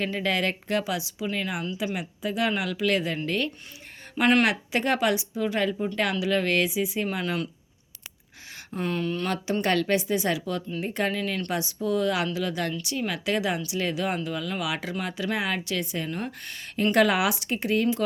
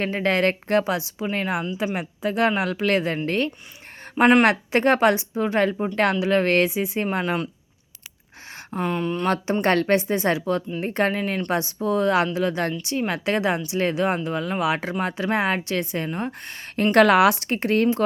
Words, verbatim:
ఎందుకంటే డైరెక్ట్గా పసుపు నేను అంత మెత్తగా నలపలేదండి. మనం మెత్తగా పసుపు నలుపుంటే అందులో వేసేసి మనం మొత్తం కలిపేస్తే సరిపోతుంది. కానీ నేను పసుపు అందులో దంచి మెత్తగా దంచలేదు, అందువలన వాటర్ మాత్రమే యాడ్ చేశాను. ఇంకా లాస్ట్కి క్రీమ్